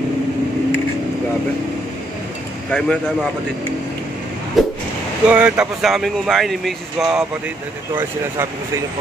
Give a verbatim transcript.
Grabe. Kain muna tayo mga kapatid. So, tapos na aming umain ni Missus mga kapatid. Ito ay sinasabi ko sa inyo.